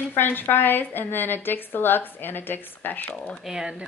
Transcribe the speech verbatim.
French fries, and then a Dick's Deluxe and a Dick's Special. And